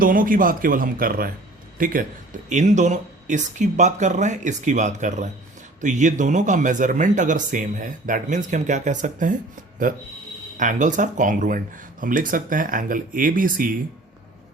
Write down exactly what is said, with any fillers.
दोनों की बात केवल हम कर रहे हैं, ठीक है। तो इन दोनों, इसकी बात कर रहे हैं, इसकी बात कर रहे हैं, तो ये दोनों का मेजरमेंट अगर सेम है, दैट मीन्स कि हम क्या कह सकते हैं, द एंगल्स आर कॉन्ग्रुएंट। हम लिख सकते हैं एंगल ए बी सी